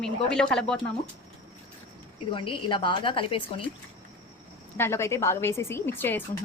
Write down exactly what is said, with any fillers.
మేము గోబీలో కలపబోతున్నాము. ఇదిగోండి ఇలా బాగా కలిపేసుకొని దాంట్లోకి అయితే బాగా వేసేసి మిక్స్ చేసుకుంటున్నాం.